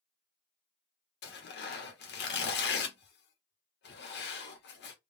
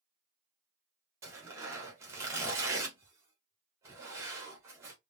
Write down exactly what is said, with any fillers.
(no speech)